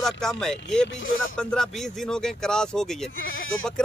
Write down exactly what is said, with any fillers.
कम है, ये भी जो है ना पंद्रह बीस दिन हो गए क्रॉस हो गई है तो बकरा